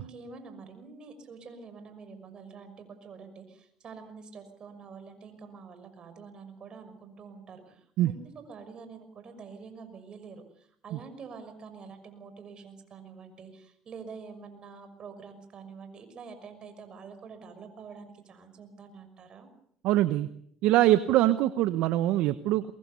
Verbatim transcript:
ఇంకేమన్నా మరిన్ని సూచనలు ఏమన్నా మీరు ఇవ్వగలరా? అంటే ఇప్పుడు చూడండి చాలామంది స్ట్రెస్‌గా ఉన్నవాళ్ళంటే ఇంకా మా వల్ల కాదు అని కూడా అనుకుంటూ ఉంటారు. హ్మ్. ముందుకు ఒక అడుగు అనేది కూడా ధైర్యంగా వెయ్యలేరు. హ్మ్. అలాంటి వాళ్ళకి కానీ ఎలాంటి మోటివేషన్స్ కానివ్వండి, లేదా ఏమన్నా ప్రోగ్రామ్స్ కానివ్వండి, ఇట్లా అటెండ్ అయితే వాళ్ళు కూడా డెవలప్ అవ్వడానికి ఛాన్స్ ఉందని అంటారా? అవునండి. ఇలా ఎప్పుడు అనుకోకూడదు. మనం ఎప్పుడు